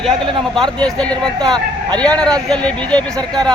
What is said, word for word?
ಈಗಾಗಲೇ ನಮ್ಮ ಭಾರತ ದೇಶದಲ್ಲಿರುವಂಥ ಹರಿಯಾಣ ರಾಜ್ಯದಲ್ಲಿ ಬಿಜೆಪಿ ಸರ್ಕಾರ